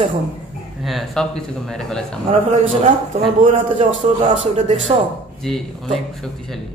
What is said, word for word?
এখন হ্যাঁ সবকিছুকে মেরে ফেলেছে। মারা ফেলা গেছে না? তোমার বউয়ের হাতে যে অস্ত্রটা আছে ওটা দেখছো? জি, অনেক শক্তিশালী।